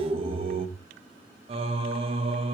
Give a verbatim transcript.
Uh,